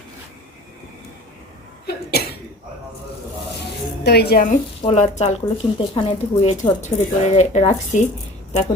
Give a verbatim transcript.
তো এই যে আমি পোলার চালগুলো কিন্তু এখানে ধুয়ে ঝরঝরে করে রাখছি।